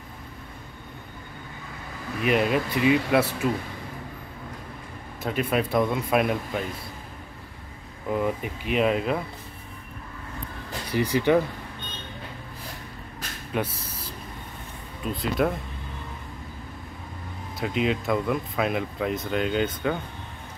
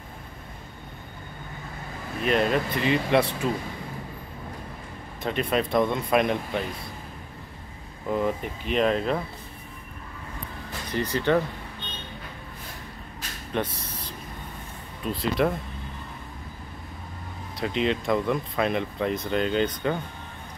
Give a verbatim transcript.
ये आएगा three plus two thirty five thousand final price. और एक ये आएगा three seater plus two seater, thirty eight thousand final price रहेगा इसका।